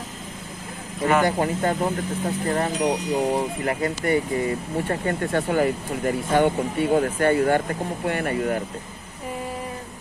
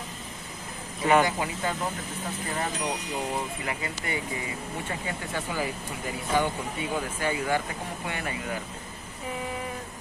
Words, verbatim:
Ahorita, Juanita, ¿dónde te estás quedando? O si la gente, que mucha gente se ha solidarizado contigo, desea ayudarte, ¿cómo pueden ayudarte?